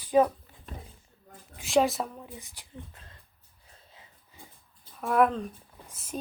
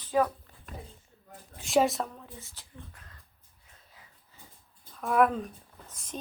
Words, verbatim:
Şu düşersem var ya sıçarım. Hamsi.